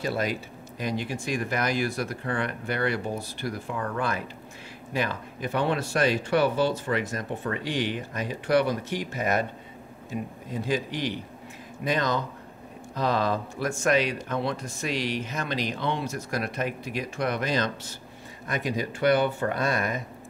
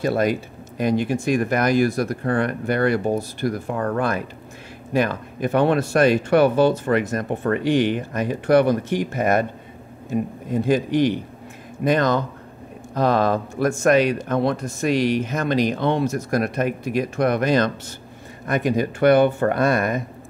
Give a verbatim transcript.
calculate, and you can see the values of the current variables to the far right. Now, if I want to say twelve volts, for example, for E, I hit twelve on the keypad and, and hit E. Now, uh, let's say I want to see how many ohms it's going to take to get twelve amps. I can hit twelve for I,